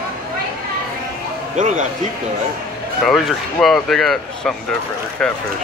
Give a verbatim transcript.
They don't got teeth though, right? No, these are, well, they got something different. They're catfish.